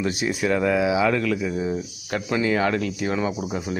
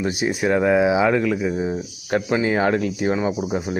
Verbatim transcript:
சில ஆடுகளுக்கு கட் பண்ணி ஆடுகளுக்கு தீவனமாக கொடுக்க சொல்லி